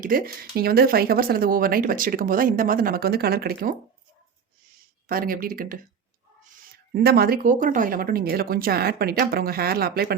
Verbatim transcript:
இது நீங்கள் வந்து ஃபைவ் ஹவர்ஸ் அல்லது ஓவர் நைட் வச்சு எடுக்கும்போது தான் இந்த மாதிரி நமக்கு வந்து கலர் கிடைக்கும். பாருங்கள் எப்படி இருக்குன்ட்டு. இந்த மாதிரி கோகோனட் ஆயிலை மட்டும் நீங்கள் இதில் கொஞ்சம் ஆட் பண்ணிவிட்டு அப்புறம் உங்கள் ஹேரில் அப்ளை பண்ணி